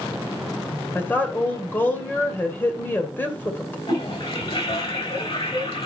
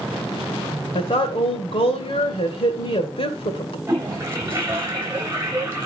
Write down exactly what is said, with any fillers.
I thought old Golyer had hit me a fifth of them.